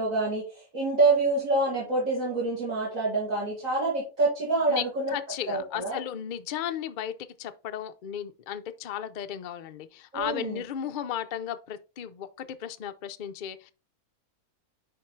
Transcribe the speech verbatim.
గాని, ఇంటర్‌వ్యూస్‌లో నెపోటిజం గురించి మాట్లాడడం కానీ, చాలా నిక్కచ్చిగా ఆవిడ అనుకున్నది నిక్కచ్చిగా. చెప్పారు కదా! అసలు నిజాన్ని బయటికి చెప్పడం ని అంటే చాలా ధైర్యం గావాలండి. ఆమె హ్మ్. నిర్ముహమాటంగా ప్రతి ఒక్కటి ప్రశ్న ప్రశ్నించే